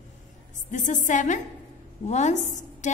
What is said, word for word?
This is seven. Ones, ten.